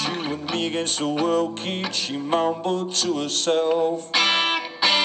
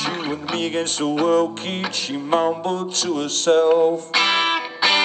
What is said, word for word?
You and me against the world, keep, she mumbled to herself.